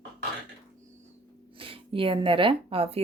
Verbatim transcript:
Yiyenlere afiyet